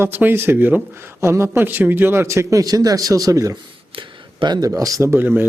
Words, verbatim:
Anlatmayı seviyorum. Anlatmak için, videolar çekmek için ders çalışabilirim. Ben de aslında böyle